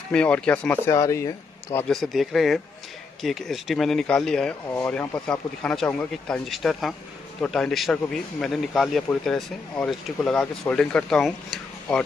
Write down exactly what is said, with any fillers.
में और क्या समस्या आ रही है। तो आप जैसे देख रहे हैं कि एक एच डी मैंने निकाल लिया है और यहाँ पर से आपको दिखाना चाहूँगा कि ट्रांजिस्टर था, तो ट्रांजिस्टर को भी मैंने निकाल लिया पूरी तरह से और एच डी को लगा के सोल्डरिंग करता हूँ। और